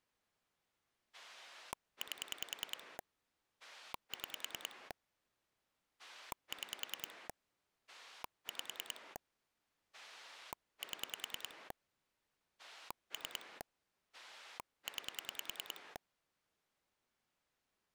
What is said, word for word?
(no speech)